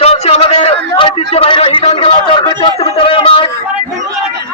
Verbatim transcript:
চলছে আমাদের ঐতিহ্যবাহী হিটন খেলা চলছে উচ্চ বিদ্যালয়ের মাঠ।